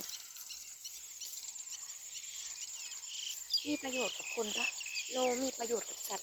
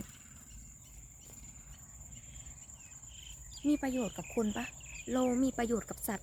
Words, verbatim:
มีประโยชน์กับคนปะโลมีประโยชน์กับสัตว์